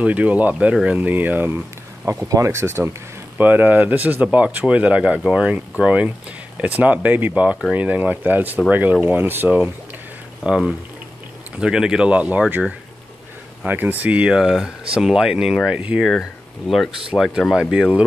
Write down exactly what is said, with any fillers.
really do a lot better in the um, aquaponics system. But uh, this is the bok choy that I got going, growing. It's not baby bok or anything like that. It's the regular one, so um, they're going to get a lot larger. I can see uh, some lightning right here. Looks like there might be a little